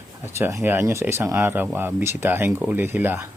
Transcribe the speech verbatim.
At hayaan nyo sa isang araw, uh, bisitahin ko uli sila.